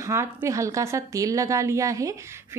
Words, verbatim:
हाथ पे हल्का सा तेल लगा लिया है।